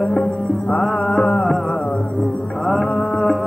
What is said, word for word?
Ah